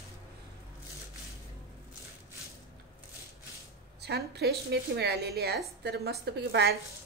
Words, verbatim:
छान फ्रेश मेथी मिळालेली आज, तर मस्तपैकी बाहेर